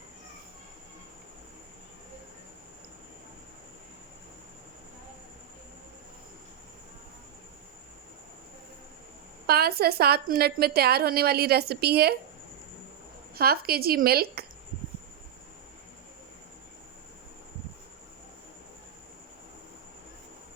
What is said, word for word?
पाँच से सात मिनट में तैयार होने वाली रेसिपी है। हाफ के जी मिल्क,